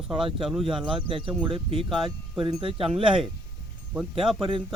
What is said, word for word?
पावसाळा चालू झाला त्याच्यामुळे पीक आजपर्यंत चांगले आहे, पण त्यापर्यंत